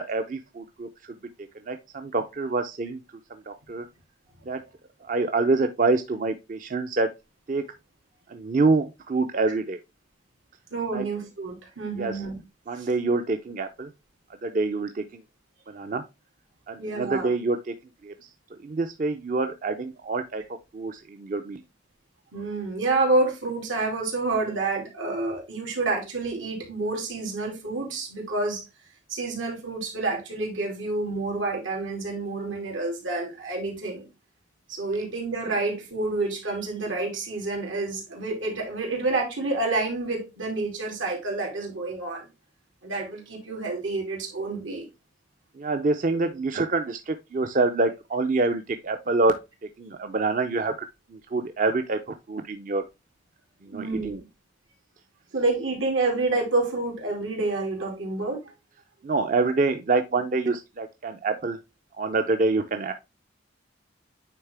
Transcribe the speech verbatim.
every food group should be taken. Like some doctor was saying to some doctor that I always advise to my patients that take a new fruit every day. Oh, Like new fruit. yes, Mm-hmm. one day you're taking apple, other day you will taking banana, and another Yeah. day you're taking grapes. So in this way, you are adding all type of fruits in your meal. Mm, yeah, about fruits, I have also heard that uh, you should actually eat more seasonal fruits because seasonal fruits will actually give you more vitamins and more minerals than anything. So eating the right food which comes in the right season is it it will actually align with the nature cycle that is going on, and that will keep you healthy in its own way. Yeah, they're saying that you should not restrict yourself like only I will take apple or taking a banana. You have to include every type of fruit in your you know Hmm. eating. So like eating every type of fruit every day, are you talking about? No, every day like one day you select an apple, on the other day you can